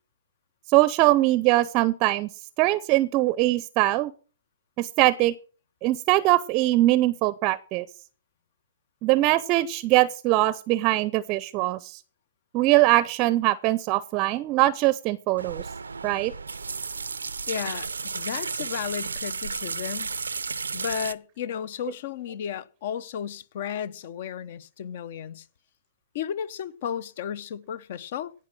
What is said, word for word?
Social media sometimes turns into a style, aesthetic, instead of a meaningful practice. The message gets lost behind the visuals. Real action happens offline, not just in photos, right? Yeah, that's a valid criticism. But, you know, social media also spreads awareness to millions. Even if some posts are superficial,